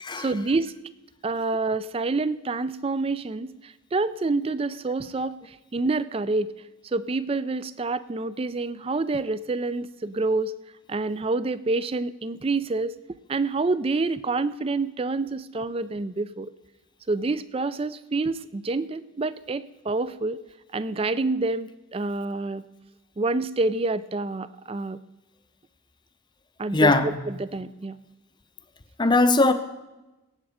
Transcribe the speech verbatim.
So these uh, silent transformations turns into the source of inner courage. So people will start noticing how their resilience grows and how their patience increases and how their confidence turns stronger than before. So this process feels gentle but yet powerful and guiding them uh, one steady at uh, uh, at the step Yeah, at the time. Yeah. and also